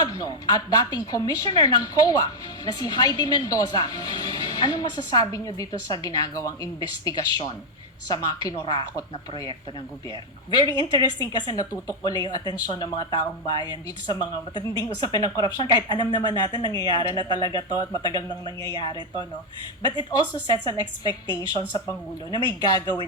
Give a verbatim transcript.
at dating commissioner ng C O A na si Heidi Mendoza. Anong masasabi niyo dito sa ginagawang investigasyon sa mga kinurakot na proyekto ng gobyerno? Very interesting kasi natutok ulit yung atensyon ng mga taong bayan dito sa mga matinding usapin ng korupsyon, kahit alam naman natin nangyayari na talaga to at matagal nang nangyayari to, no? But it also sets an expectation sa Pangulo na may gagawin